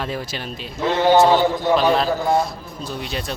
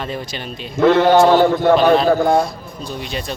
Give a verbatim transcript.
महादेवाच्या नंदी आहे जो पल्हार जो विजयाचा